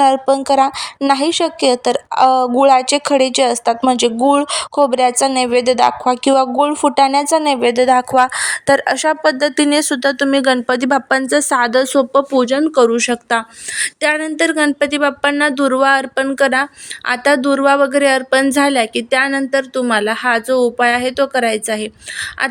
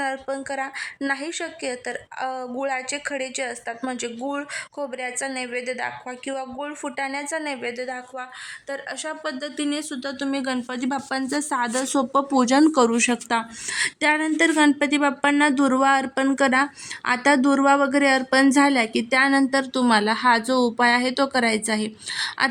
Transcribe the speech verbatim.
अर्पण करा. नाही शक्य तर गुळाचे खडे जे असतात म्हणजे गुळ खोबऱ्याचा नैवेद्य दाखवा किंवा गुळ फुटाण्याचा नैवेद्य दाखवा. तर अशा पद्धतीने सुद्धा तुम्ही गणपती बाप्पांचं साधं सोपं पूजन करू शकता. त्यानंतर गणपती बाप्पांना दुर्वा अर्पण करा. आता दुर्वा वगैरे अर्पण झाला की त्यानंतर तुम्हाला हा जो उपाय आहे तो करायचा आहे.